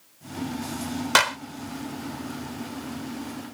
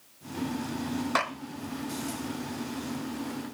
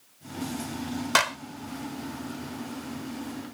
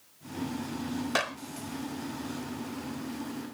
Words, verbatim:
(no speech)